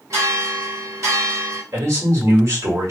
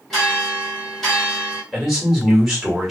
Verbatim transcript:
Edison's new storage